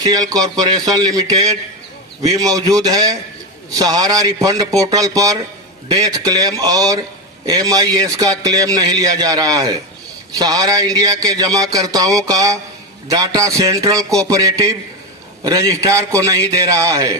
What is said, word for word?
Corporation limited भी मौजूद है। सहारा रिफंड पोर्टल पर डेथ क्लेम और एम आई एस का क्लेम नहीं लिया जा रहा है। सहारा इंडिया के जमाकर्ताओं का डाटा सेंट्रल कोऑपरेटिव रजिस्ट्रार को नहीं दे रहा है।